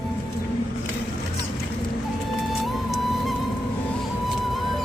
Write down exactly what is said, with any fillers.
(no speech)